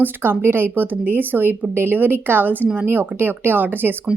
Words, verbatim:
Almost complete అయిపోతుంది. So ఇప్పుడు డెలివరీకి కావాల్సినవన్నీ ఒకటే ఒకటే ఆర్డర్ చేసుకుంటాను.